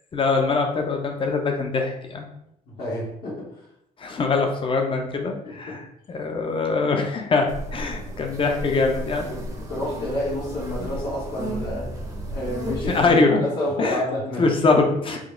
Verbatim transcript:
لا لما انا بتاكل قدام ثلاثة ده كان ضحك يعني. ايوه. غلب صغيرنا كده. كان ضحك جامد يعني. تروح تلاقي نص المدرسة أصلا مش ايوه بالظبط.